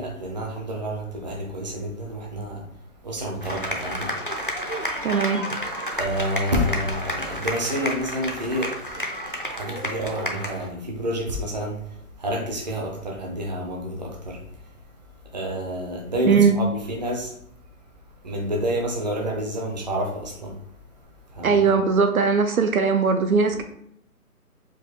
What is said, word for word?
لأ، لإن أنا الحمد لله علاقتي بأهلي كويسة جدًا، وإحنا أسرة مترابطة يعني. تمام. آآ دراسيًا مثلًا في حاجات كتير أوي هاعملها يعني في projects مثلًا هاركّز فيها أكتر، هادّيها مجهود أكتر. آآ ده بيكون إمم. صحابي، في ناس من البداية مثلًا لو رجع بيّا الزمن مش هاعرفها أصلًا، فاهمة؟ أيوه بالضبط، أنا نفس الكلام برضه، في ناس ك